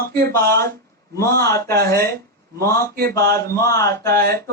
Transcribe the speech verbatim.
के बाद म आता है, म के बाद म आता है तो